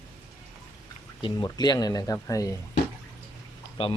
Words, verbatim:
กินหมดเกลี้ยงเลยนะครับให้